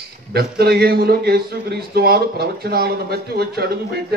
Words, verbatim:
బెత్లెహేములోకి యేసుక్రీస్తు వారు ప్రవచనాలను బట్టి వచ్చి అడుగు పెట్టారు.